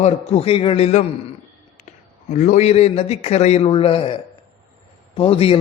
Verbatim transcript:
அவர் குகைகளிலும் லோயிரே நதிக்கரையில் உள்ள பகுதியில்